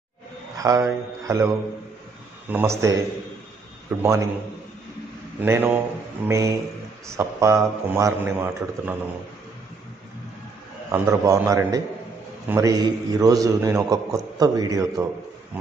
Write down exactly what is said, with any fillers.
Hi, hello, నమస్తే, good morning. నేను మీ సప్ప కుమార్ని మాట్లాడుతున్నాను. అందరూ బాగున్నారండి? మరి ఈరోజు నేను ఒక కొత్త వీడియోతో